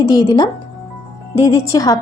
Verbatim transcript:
দিয়ে দিলাম, দিয়ে দিচ্ছি হাফ